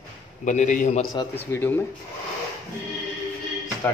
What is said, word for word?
बने रहिए हमारे साथ इस वीडियो में।